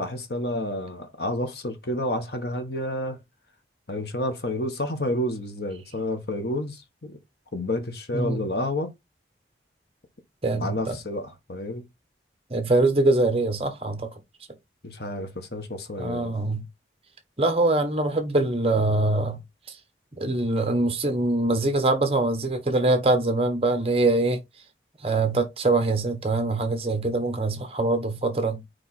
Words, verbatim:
بحس ان انا عايز افصل كده وعايز حاجه هاديه. يعني مشغل فيروز، صح، فيروز بالذات، مشغل فيروز، كوبايه الشاي ولا مم. القهوه، مع جامد ده. نفسي بقى، فاهم. فيروز دي جزائرية صح أعتقد. مش عارف، بس هي مش مصريه يعني. آه. لا هو يعني أنا بحب ال ال- الموسيقى- المزيكا، ساعات بسمع مزيكا كده اللي هي بتاعت زمان بقى، اللي هي إيه، آه بتاعت شبه ياسين التهامي وحاجات زي كده، ممكن أسمعها برضه في فترة.